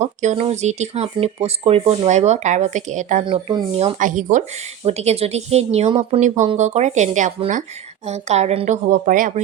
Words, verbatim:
কিয়নো যি টি খন আপুনি পোষ্ট কৰিব নোৱাৰিব, তাৰ বাবে এটা নতুন নিয়ম আহি গ'ল। গতিকে যদি সেই নিয়ম আপুনি ভংগ কৰে তেন্তে আপোনাৰ কাৰাদণ্ড হ'ব পাৰে। আপুনি